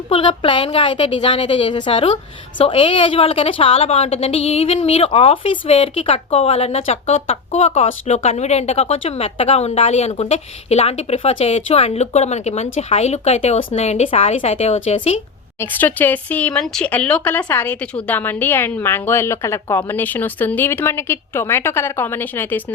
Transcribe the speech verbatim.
Simple గా plain గా అయితే డిజైన్ అయితే చేసేసారు. సో ఏ ఏజ్ వాళ్ళకైనా చాలా బాగుంటుందండి. ఈవెన్ మీరు ఆఫీస్ వేర్ కి కట్టుకోవాలన్నా చక్కగా తక్కువ కాస్ట్ లో కన్వీనియంట్ గా కొంచెం మెత్తగా ఉండాలి అనుకుంటే ఇలాంటి ప్రిఫర్ చేయొచ్చు. అండ్ లుక్ కూడా మనకి మంచి హై లుక్ అయితే వస్తున్నాయండి శారీస్ అయితే వచ్చేసి. నెక్స్ట్ వచ్చేసి మంచి ఎల్లో కలర్ శారీ అయితే చూద్దామండి. And mango yellow colour combination వస్తుంది విత్ మనకి టొమాటో కలర్ కాంబినేషన్ అయితే ఇస్తుంది.